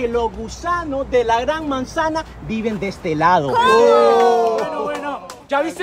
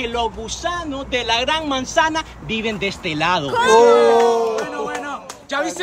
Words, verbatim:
Los gusanos de la gran manzana viven de este lado. Oh. Bueno, bueno, bueno. ¿Ya viste?